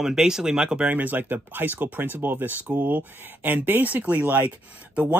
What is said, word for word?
And basically, Michael Berryman is like the high school principal of this school. And basically, like, the one